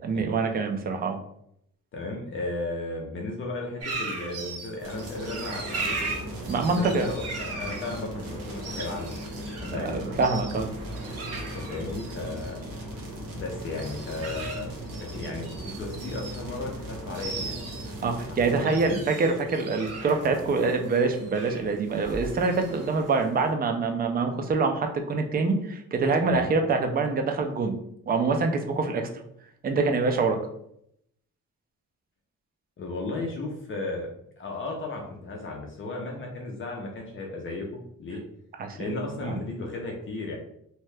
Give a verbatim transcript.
إني وأنا كمان بصراحة. تمام، آآ بالنسبة بقى لحتّة ال الريمونتادا يعني أنا شايف إن أنا عندي م منطقي آه. أنا فعلًا ما كنتش متخيّل عنها. آآ فاهمك آه. أنت فاهمني؟ ف بس يعني ف يعني بالنسبة دي أكتر مرّة كانت عليّا يعني. آه، يعني تخيّل فاكر فاكر البطولة بتاعتكم آآ بلاش بلاش القديمة، السنة اللي فاتت قدّام البايرن بعد ما ما ما ما خوسيلو قام حَط الجون التاني، كانت الهجمة الأخيرة بتاعة البايرن جات دخلت جون، وقاموا مثلًا كسبوكم في الإكسترا، أنت كان هيبقى إيه شعورك؟ والله شوف آه، آه طبعًا كنت هازعل، بس هو مهما كان الزعل ما كانش هيبقى زيّكم، ليه؟ لإن عشان أصلًا آه. مدريد واخدها كتير يعني.